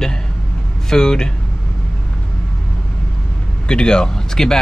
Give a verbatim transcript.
food. Good to go. Let's get back.